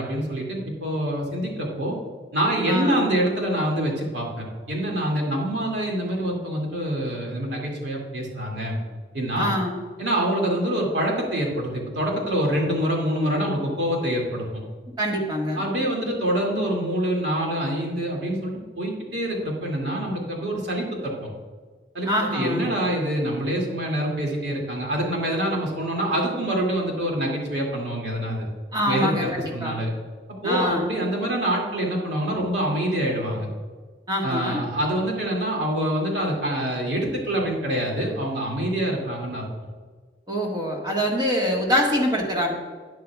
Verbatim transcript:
அப்படின்னு சொல்லிட்டு இப்போ சிந்திக்கிறப்போ, நான் என்ன ஆ. அந்த இடத்துல நான் வந்து வச்சு பார்ப்பேன். என்ன நான் அந்த நம்மால இந்த மாரி ஒருத்தவங்க வந்துட்டு இந்த மாரி நகைச்சுவையா பேசுறாங்க அப்படின்னா, ஆ. ஏன்னா அவங்களுக்கு அது வந்து ஒரு பழக்கத்தை ஏற்படுத்தும். இப்ப தொடக்கத்துல ஒரு ரெண்டு முறை, மூணு முறைன்னா அவங்களுக்கு கோவத்த ஏற்படுத்தும். கண்டிப்பாங்க. அப்படியே வந்துட்டு தொடர்ந்து ஒரு மூணு, நாலு, ஐந்து அப்படின்னு சொல்லிட்டு போய்க்கிட்டே இருக்கிறப்ப என்னன்னா, நம்மளுக்கு அப்படியே ஒரு சலிப்பு தட்டும். சலிப்பு தட்டி ஆஹா! என்னடா இது நம்மளே சும்மா எல்லாரும் பேசிட்டே இருக்காங்க. அதுக்கு நம்ம எதனா நம்ம சொன்னோம்னா, அதுக்கும் மறுபடியும் வந்துட்டு ஒரு நகைச்சுவையா பண்ணுவாங்க எதனாவது. நம்ம ஆமாங்க. எதிர்கருத்து கண்டிப்பா. சொன்னாலே. அப்போ ஆ. அப்படி அந்த மாரியான ஆட்கள் என்ன பண்ணுவாங்கன்னா, ரொம்ப அமைதியாயிடுவாங்க. ஆ ஆஹா! அது வந்துட்டு என்னன்னா, அவங்க வந்துட்டு அத அ எடுத்துக்கல அப்படின்னு கிடையாது. அவங்க அமைதியா இருக்கிறாங்கன்னு அர்த்தம். ஓஹோ! அத வந்து உதாசீனப்படுத்துறாங்க.